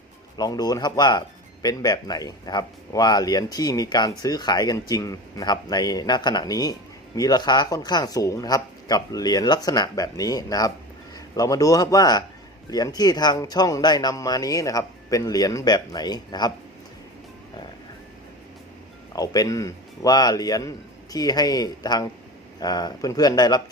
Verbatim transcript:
ลองดูนะครับว่าเป็นแบบไหนนะครับว่าเหรียญที่มีการซื้อขายกันจริงนะครับในณขณะนี้มีราคาค่อนข้างสูงนะครับกับเหรียญลักษณะแบบนี้นะครับเรามาดูครับว่าเหรียญที่ทางช่องได้นำมานี้นะครับเป็นเหรียญแบบไหนนะครับเอาเป็นว่าเหรียญที่ให้ทางเพื่อนๆได้รับ